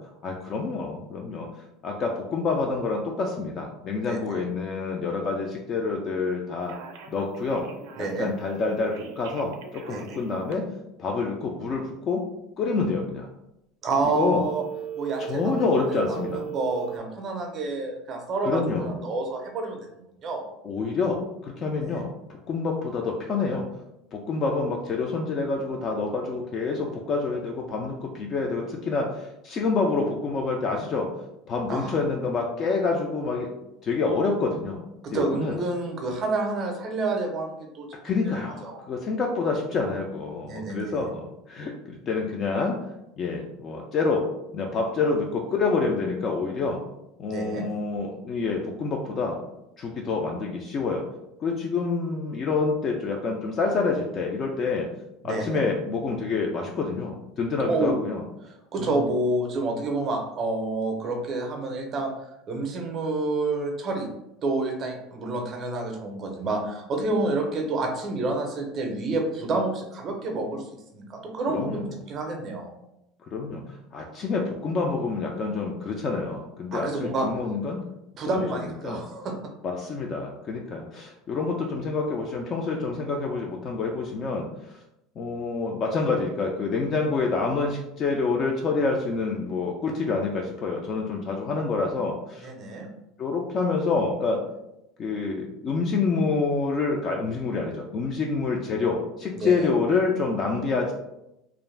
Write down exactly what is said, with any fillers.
아 그럼요, 그럼요. 아까 볶음밥 하던 거랑 똑같습니다. 냉장고에 네네. 있는 여러 가지 식재료들 다 넣고요. 약간 예예. 달달달 볶아서 쪼끔 네. 볶은 다음에 밥을 넣고 물을 붓고 끓이면 돼요 그냥. 이거 아 뭐 야채 전혀 같은 거 어렵지 네 않습니다. 남는 거 그냥 편안하게 그냥 썰어 가지고 그냥 그럼요. 넣어서 해 버리면 되는군요. 오히려 그렇게 네. 하면요 볶음밥보다 더 편해요. 볶음밥은 막 재료 손질해 가지고 다 넣어 가지고 계속 볶아 줘야 되고 밥 넣고 비벼야 되고 특히나 식은 밥으로 볶음밥 할 때 아시죠? 밥 뭉쳐 아. 있는 거 막 깨 가지고 막 이 되게 어렵거든요. 근데 그쵸. 요거는 은근 그 하나 하나를 살려야 되고 하는 게 또 아 참 힘들긴 그니까요. 하죠. 그거 생각보다 쉽지 않아요 그거. 네네네. 그래서 그때는 그냥 예 뭐 째로 그냥 밥 째로 넣고 끓여 버리면 되니까 오히려 네. 어 이게 볶음밥보다 죽이 더 만들기 쉬워요. 그리고 지금 이런 때 좀 약간 좀 쌀쌀해질 때 이럴 때 네. 아침에 먹으면 되게 맛있거든요. 든든하기도 어우 하고요. 그쵸. 음. 뭐 좀 어떻게 보면 어 그렇게 하면 일단 음식물 처리도 일단 물론 당연하게 좋은 거지만 어떻게 보면 이렇게 또 아침 일어났을 때 위에 부담 없이 가볍게 먹을 수 있으니까 또 그런 부분이 그럼요. 좋긴 하겠네요. 그럼요. 아침에 볶음밥 먹으면 약간 좀 그렇잖아요. 근데 아 그래서 아침에 뭔가 죽 먹는 건 부담이 많이 가죠. 오히려 맞습니다. 그니까요. 요런 것도 좀 생각해 보시면 평소에 좀 생각해 보지 못한 거 해 보시면 어 마찬가지 그러니까 그 냉장고에 남은 식재료를 처리할 수 있는 뭐 꿀팁이 아닐까 싶어요. 저는 좀 자주 하는 거라서 네네. 요렇게 하면서 그러니까 그 음식물을 그러니까 음식물이 아니죠. 음식물 재료, 네. 식재료를 좀 낭비하지